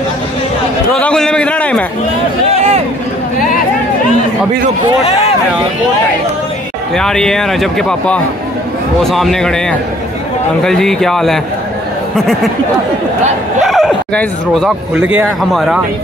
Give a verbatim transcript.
रोजा खुलने में कितना टाइम है? अभी तो बहुत टाइम है यार, बहुत टाइम यार। ये हैं रजब के पापा, वो सामने खड़े हैं। अंकल जी क्या हाल है? गाइस रोज़ा खुल गया है हमारा।